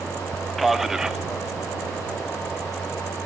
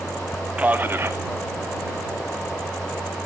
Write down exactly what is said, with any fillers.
Positive.